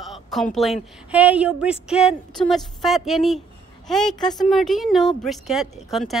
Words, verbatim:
uh, complain, hey, your brisket too much fat, yani. Hey, customer, do you know brisket contains